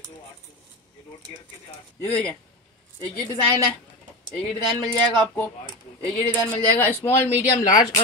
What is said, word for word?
ये देखें, एक ये डिज़ाइन है, एक ये डिज़ाइन मिल जाएगा आपको, एक ये डिज़ाइन मिल जाएगा स्मॉल मीडियम लार्ज